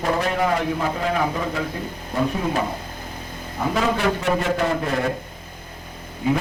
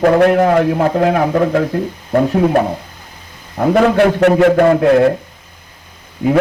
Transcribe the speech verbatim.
పొడవైన ఈ మతమైన అందరం కలిసి మనుషులు మనం అందరం కలిసి పనిచేద్దామంటే